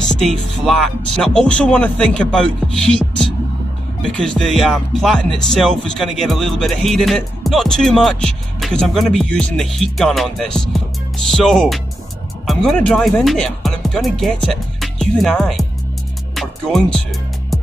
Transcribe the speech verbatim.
stay flat. Now also want to think about heat, because the um, platen itself is going to get a little bit of heat in it, not too much, because I'm going to be using the heat gun on this. So I'm going to drive in there and I'm going to get it. You and I are going to